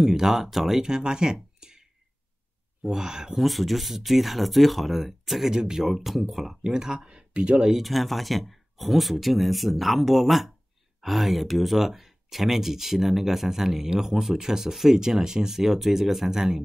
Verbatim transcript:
女的找了一圈发现，哇，红薯就是追她的最好的人，这个就比较痛苦了，因为她比较了一圈发现红薯竟然是 number one。 哎呀，比如说前面几期的那个三三零，因为红薯确实费尽了心思要追这个三三零，